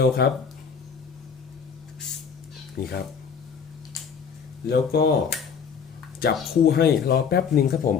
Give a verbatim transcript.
เอาครับนี่ครับแล้วก็จับคู่ให้รอแป๊บหนึ่งครับผม